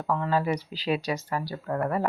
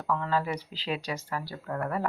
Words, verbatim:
పొంగనాలు recipe share చేస్తాను చెప్పాను కదా.